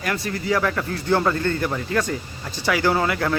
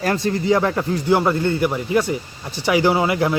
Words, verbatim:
MCB দিয়ে বা একটা ফিউজ দিয়েও আমরা দিলে দিতে পারি, ঠিক আছে। আচ্ছা, চাহিদা অনেক